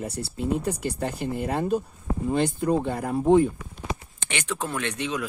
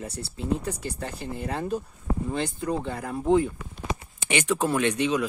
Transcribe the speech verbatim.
las espinitas que está generando nuestro garambullo. Esto, como les digo, lo